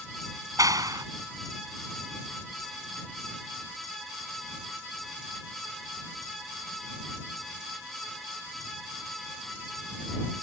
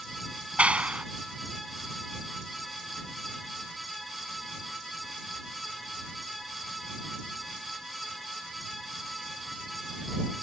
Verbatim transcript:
(no speech)